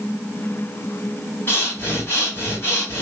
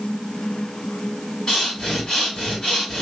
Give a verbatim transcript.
(no speech)